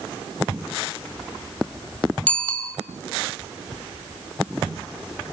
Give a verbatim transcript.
(no speech)